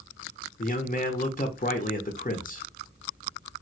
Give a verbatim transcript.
The young man looked up brightly at the prince.